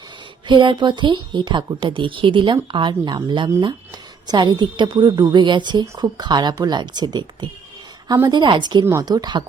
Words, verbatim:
ফেরার পথে এই ঠাকুরটা দেখিয়ে দিলাম, আর নামলাম না। চারিদিকটা পুরো ডুবে গেছে, খুব খারাপও লাগছে দেখতে। আমাদের আজকের মতো ঠাকুর